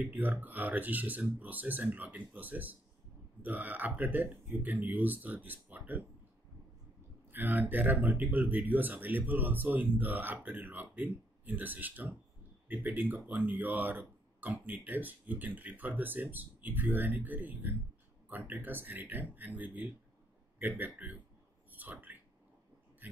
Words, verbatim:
your uh, registration process and login process. The after that you can use the, this portal, and there are multiple videos available also in the after you logged in in the system. Depending upon your company types, you can refer the same. If you have any query, you can contact us anytime and we will get back to you shortly.